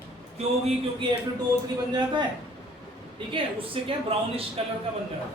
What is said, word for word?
क्यों होगी? क्योंकि F A two O three बन जाता है, ठीक है, उससे क्या ब्राउनिश कलर का बन जाता है।